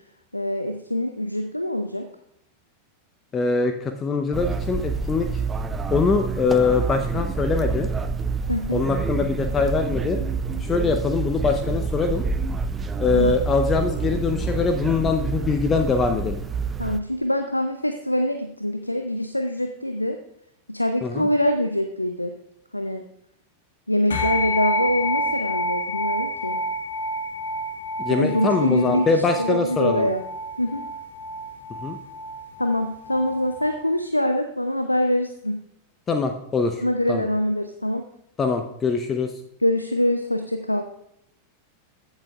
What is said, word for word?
Ee, etkinlik ücretli mi olacak? Ee, katılımcılar için etkinlik, onu e, başkan söylemedi. Onun hakkında bir detay vermedi. Şöyle yapalım, bunu başkana soralım. Ee, alacağımız geri dönüşe göre bundan, bu bilgiden devam edelim. Çünkü ben kahve festivaline gittim bir kere. Girişler ücretliydi. İçerideki kahveler de ücretliydi. Hani yemekler bedava olmaz herhalde. Bilmiyorum ki. Yemek, tamam o zaman. Be başkana soralım. Hı hı. Tamam. Tamam o zaman sen konuş yarın. Bana haber verirsin. Tamam olur. Tamam. Tamam. Tamam. Görüşürüz. Görüşürüz. Hoşça kal.